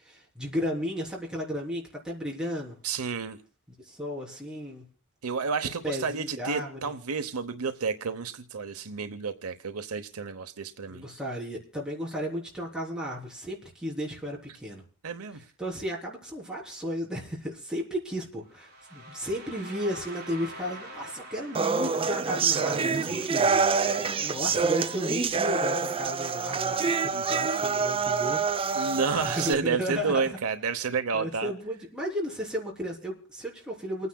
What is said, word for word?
de graminha, sabe aquela graminha que tá até brilhando? Sim. De sol assim, Eu, eu acho que uns eu gostaria pezinhos de de ter, árvore. talvez, uma biblioteca, um escritório, assim, meio biblioteca. Eu gostaria de ter um negócio desse pra mim. Gostaria. Também gostaria muito de ter uma casa na árvore. Sempre quis desde que eu era pequeno. É mesmo? Então, assim, acaba que são vários sonhos, né? Sempre quis, pô. Sempre via assim na T V e ficava, nossa, eu quero muito ter uma casa na árvore. Muito queria. Nossa, deve ser muito legal essa casa na árvore, inteligente, entendeu? Nossa, deve ser doido, cara. Deve ser legal, Deve ser tá? muito. Imagina você ser uma criança. Eu, se eu tiver um filho, eu vou